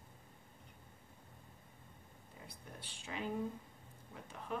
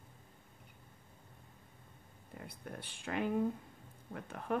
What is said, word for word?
There's the string with the hook.